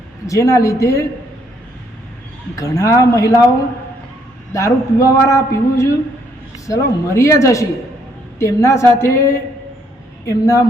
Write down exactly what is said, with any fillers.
જેના લીધે ઘણા મહિલાઓ દારૂ પીવાવાળા પીવું છું ચલો મરી જશે તેમના સાથે એમના